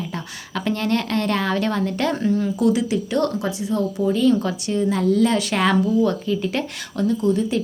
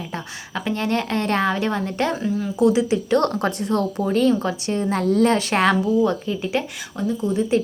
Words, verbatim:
കേട്ടോ. അപ്പം ഞാൻ രാവിലെ വന്നിട്ട് കുതിർത്തിട്ടു, കുറച്ച് സോപ്പ് പൊടിയും കുറച്ച് നല്ല ഷാമ്പൂവും ഒക്കെ ഇട്ടിട്ട് ഒന്ന് കുതിർത്തിട്ട്